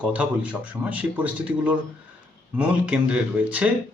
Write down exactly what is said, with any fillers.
কথা বলি সবসময়, সেই পরিস্থিতিগুলোর মূল কেন্দ্রে রয়েছে